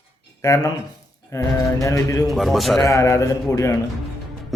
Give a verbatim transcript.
കാരണം ഞാൻ വലിയൊരു മോഹൻലാൽ ആരാധകൻ കൂടിയാണ്.